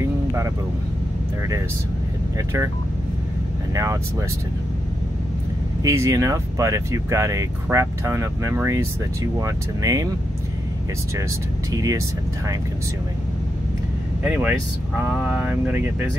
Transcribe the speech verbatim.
Bing, bada boom. There it is. Hit enter, and now it's listed. Easy enough, but if you've got a crap ton of memories that you want to name, it's just tedious and time consuming. Anyways, I'm gonna get busy.